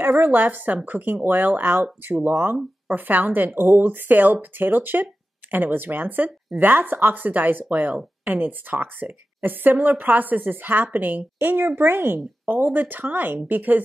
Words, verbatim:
Ever left some cooking oil out too long or found an old stale potato chip and it was rancid? That's oxidized oil and it's toxic. A similar process is happening in your brain all the time because